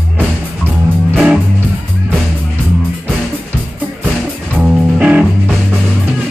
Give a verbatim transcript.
(no speech)